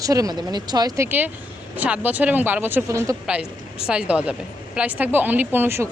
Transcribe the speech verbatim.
বছরের মধ্যে মানে ছয় থেকে সাত বছর এবং বারো বছর পর্যন্ত প্রাইস সাইজ দেওয়া যাবে। প্রাইস থাকবে অনলি পনেরোশো